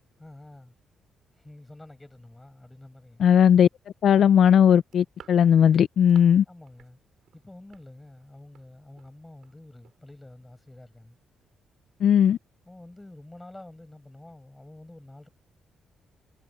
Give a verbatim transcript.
ஆ, ஆ. நீங்க சொன்னா நான் கேட்டுறணுமா? அப்படின்ற மாரி. அதான் அந்த எகத்தாளமான ஒரு பேச்சுக்கள் அந்த மாதிரி. ம். ஆமாங்க. இப்ப ஒண்ணும் இல்லங்க. அவங்க அவங்க அம்மா வந்து ஒரு பள்ளியில வந்து ஆசிரியரா இருக்காங்க. ம். அவன் வந்து ரொம்ப நாளா வந்து என்ன பண்ணுவான், அவன் வந்து ஒரு நாலு